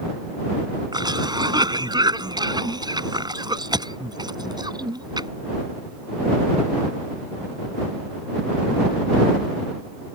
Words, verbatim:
(no speech)